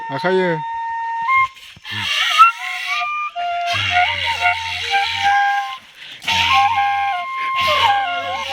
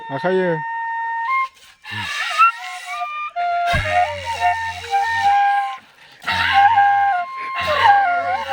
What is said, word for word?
आखायो